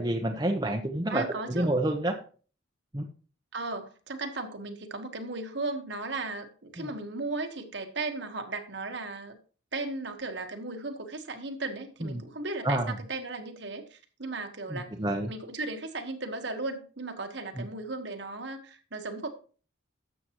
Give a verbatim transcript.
Vì mình thấy bạn cũng rất là A, thích có những chứ. cái mùi hương đó. Ừm. Ờ, trong căn phòng của mình thì có một cái mùi hương, nó là khi mà Ừm. mình mua ấy thì cái tên mà họ đặt nó là tên nó, kiểu là, cái mùi hương của khách sạn Hilton ấy, thì mình Ừm, cũng không biết là tại sao à. cái tên nó là như thế. Nhưng mà, kiểu Ừm, là, tuyệt vời. mình cũng chưa đến khách sạn Hilton bao giờ luôn, nhưng mà có thể là cái Ừm. mùi hương đấy nó, ơ, nó giống của